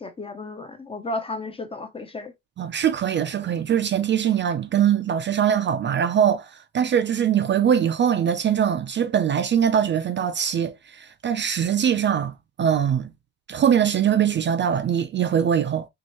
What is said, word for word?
写毕业论文，我不知道他们是怎么回事儿。嗯，是可以的，是可以，就是前提是你要跟老师商量好嘛，然后但是就是你回国以后，你的签证其实本来是应该到九月份到期，但实际上，嗯，后面的时间就会被取消掉了，你一回国以后。